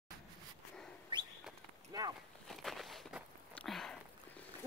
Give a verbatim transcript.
Now.